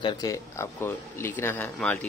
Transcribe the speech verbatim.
करके आपको लिखना है मल्टी